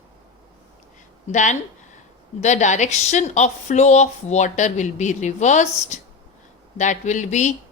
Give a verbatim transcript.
then the direction of flow of water will be reversed. That will be